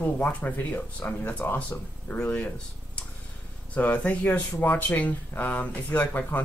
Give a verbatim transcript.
people watch my videos. I mean, that's awesome. It really is. So uh, thank you guys for watching. Um, if you like my content,